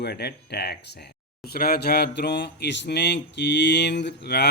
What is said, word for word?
Tax है। दूसरा छात्रों, इसने कींद